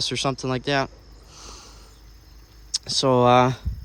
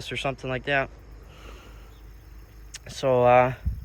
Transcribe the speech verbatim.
or something like that. So uh